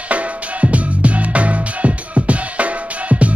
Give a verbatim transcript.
(no speech)